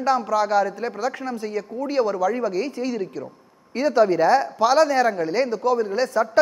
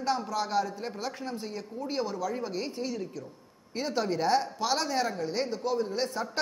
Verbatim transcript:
இரண்டாம் பிராகாரத்திலே பிரதட்சணம் செய்யக்கூடிய ஒரு வழிவகையை செய்திருக்கிறோம். இதை தவிர பல நேரங்களிலே இந்த கோவில்களே சட்ட